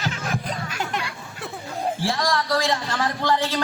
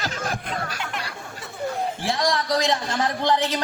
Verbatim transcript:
Ya Allah kau bilang kamar pula lagi